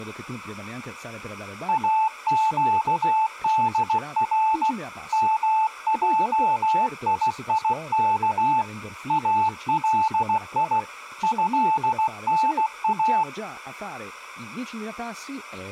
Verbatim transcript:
modo che tu non debba neanche alzare per andare al bagno. Ci sono delle cose che sono esagerate, dici me la passi. E poi dopo, certo, se si fa sport, l'adrenalina, l'endorfina, gli esercizi, si può andare a correre, ci sono mille cose da fare, ma se noi puntiamo già a fare i diecimila passi, eh,